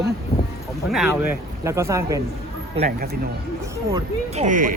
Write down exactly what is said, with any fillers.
ผมทั้งอ่าวเลยแล้วก็สร้างเป็นแหล่งคาสิโนโคตรเท่